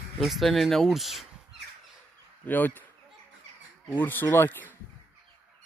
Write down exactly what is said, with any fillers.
Ăsta e nenea urs. Ia uite. Ursulache.